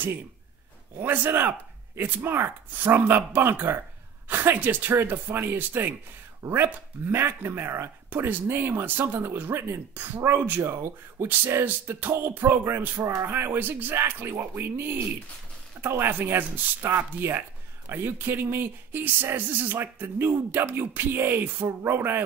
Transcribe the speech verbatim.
team. Listen up. It's Mark from the bunker. I just heard the funniest thing. Rep McNamara put his name on something that was written in Projo, which says the toll programs for our highways exactly what we need. But the laughing hasn't stopped yet. Are you kidding me? He says this is like the new W P A for Rhode Island.